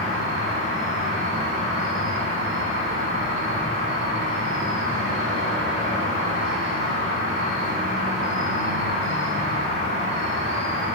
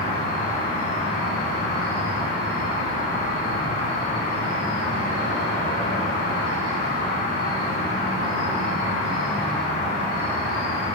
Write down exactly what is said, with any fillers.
(no speech)